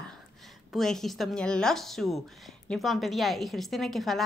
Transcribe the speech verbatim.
που έχεις στο μυαλό σου. Λοιπόν, παιδιά, η Χριστίνα Κεφαλά